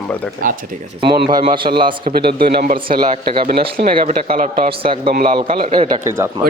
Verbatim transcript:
Number দেখাই। আচ্ছা ঠিক আছে মন ভাই, মাশাআল্লাহ আজকে ভিডিওর দুই নাম্বার ছেলে একটা গাবিন আসলেন। এই গাবিটা কালারটা আসছে একদম লাল কালার, এটা কি জাত?